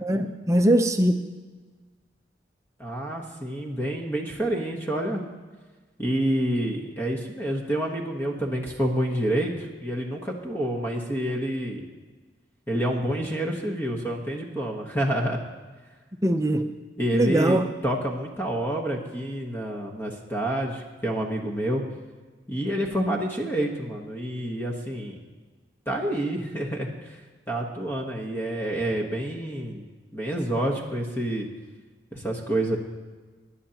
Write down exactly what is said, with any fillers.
né? Não exercito. Ah, sim, bem, bem diferente, olha. E é isso mesmo. Tem um amigo meu também que se formou em direito e ele nunca atuou, mas ele ele é um bom engenheiro civil, só não tem diploma. Entendi. Que Ele legal. toca muita obra aqui na, na cidade, que é um amigo meu, e ele é formado em direito, mano. E assim, tá aí, tá atuando aí. É, é bem, bem exótico esse, essas coisas